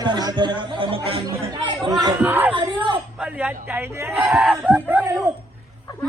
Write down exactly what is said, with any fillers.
กรรมการดูเหรียญใจเนี่ย